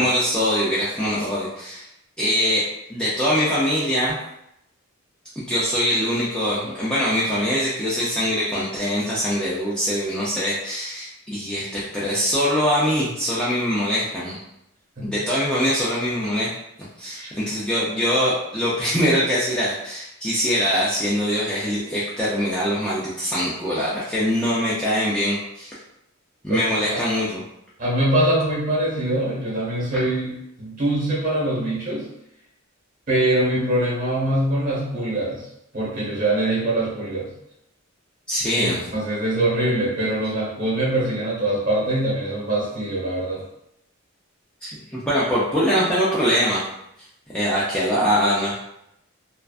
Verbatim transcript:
como yo soy, vieras como no soy. Eh, de toda mi familia, yo soy el único, bueno, mi familia dice que yo soy sangre contenta, sangre dulce, no sé, y este, pero solo a mí, solo a mí me molestan. De toda mi familia, solo a mí me molestan. Entonces yo, yo lo primero que hiciera, quisiera, siendo Dios, es exterminar a los malditos zancudos, que no me caen bien, me molestan mucho. A mí me pasa muy parecido, yo también soy dulce para los bichos, pero mi problema va más con las pulgas, porque yo soy alérgico a las pulgas. Sí. Entonces es horrible, pero los zancudos me persiguen a todas partes y también son fastidio, la verdad. Sí. Bueno, por pulga no tengo problema. Eh, aquí a la, a-